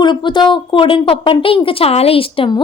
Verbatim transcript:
పులుపుతో కూడిన పప్పు అంటే ఇంకా చాలా ఇష్టము.